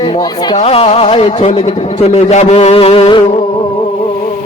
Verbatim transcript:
মক্কায় চলে চলে যাব।